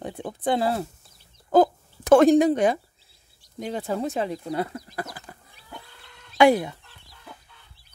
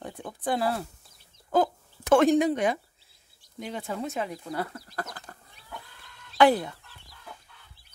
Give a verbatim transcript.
어디 없잖아. 어? 더 있는 거야? 내가 잘못 알았구나. 아이야.